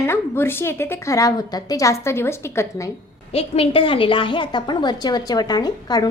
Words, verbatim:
ना बुरशी येते ते खराब होतात, ते जास्त दिवस टिकत नाही. एक मिनटं झालेला आहे. आता आपण वरचे वरचे वाटाणे काढून